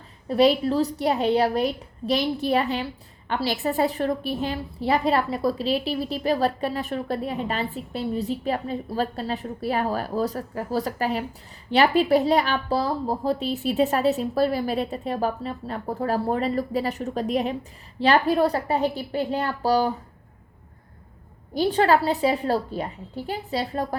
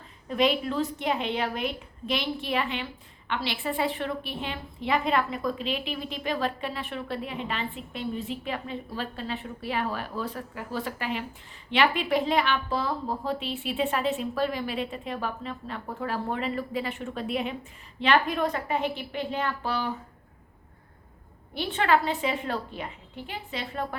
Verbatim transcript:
Weight lose किया है या वेट गेन किया है, आपने एक्सरसाइज शुरू की है, या फिर आपने कोई क्रिएटिविटी पे वर्क करना शुरू कर दिया है, डांसिंग पे, म्यूज़िक पे आपने वर्क करना शुरू किया हो हो सकता हो सकता है, या फिर पहले आप बहुत ही सीधे साधे सिंपल वे में रहते थे, अब आपने अपने आप को थोड़ा मॉडर्न लुक देना शुरू कर दिया है, या फिर हो सकता है कि पहले आप इन शॉर्ट आपने सेल्फ लव किया है। ठीक है, सेल्फ लव